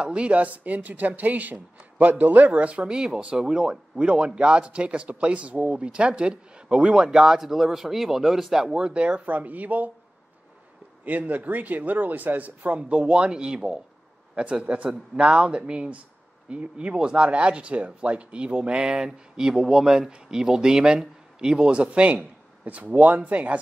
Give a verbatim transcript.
lead us into temptation, but deliver us from evil. So we don't we don't want God to take us to places where we'll be tempted, but we want God to deliver us from evil. Notice that word there, from evil. In the Greek, it literally says from the one evil. That's a that's a noun that means e- evil is not an adjective, like evil man, evil woman, evil demon. Evil is a thing. It's one thing. It has